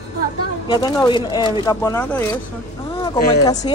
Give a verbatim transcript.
Ya tengo eh, bicarbonato y eso. Ah, como eh, el que hacía